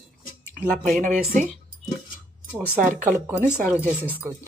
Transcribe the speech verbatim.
ఇలా పైన వేసి ఒకసారి కలుపుకొని సర్వ్ చేసేసుకోవచ్చు.